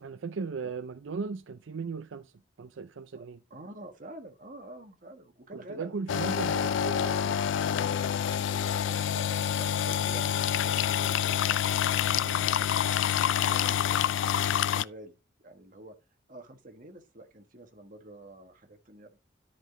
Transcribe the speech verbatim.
انا فاكر آه، ماكدونالدز كان فيه منيو الخمسة خمسة خمسة جنيه. اه فعلا، اه اه فعلا، وكان كنت غالي. باكل فيه. كان غالي يعني، اللي هو اه خمسة جنيه بس، لا كان في مثلا بره حاجات تانية